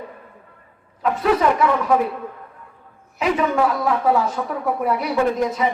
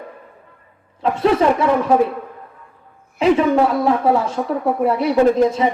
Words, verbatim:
আফসোসের কারণ হবে। এই জন্য আল্লাহ তাআলা সতর্ক করে আগেই বলে দিয়েছেন